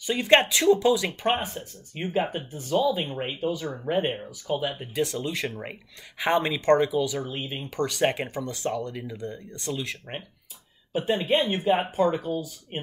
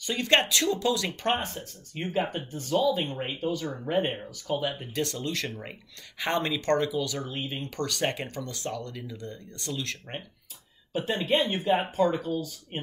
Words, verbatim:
So you've got two opposing processes. You've got the dissolving rate, those are in red arrows, call that the dissolution rate. How many particles are leaving per second from the solid into the solution, right? But then again, you've got particles in